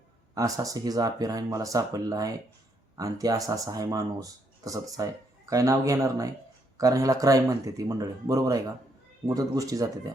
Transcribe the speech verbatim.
असं असं हे जाफिर आहे मला सापडलं आहे आणि ते असं असं आहे माणूस तसं तसं आहे. काय नाव घेणार नाही कारण ह्याला क्राईम म्हणते ती मंडळी, बरोबर आहे का. गुतत गोष्टी जाते त्या.